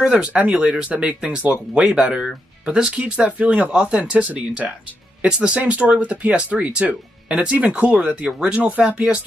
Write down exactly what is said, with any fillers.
Sure, there's emulators that make things look way better, but this keeps that feeling of authenticity intact. It's the same story with the P S three too, and it's even cooler that the original Fat P S